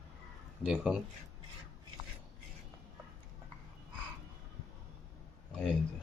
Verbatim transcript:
দেখুন এই যে